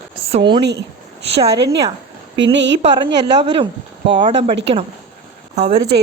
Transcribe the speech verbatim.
Sony, Saranya, പിന്നെ ഈ പറഞ്ഞ എല്ലാവരും പാഠം പഠിക്കണം. അവർ ചെയ്ത